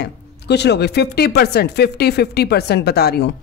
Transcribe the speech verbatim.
कुछ लोग fifty percent fifty fifty percent बता रही हूँ।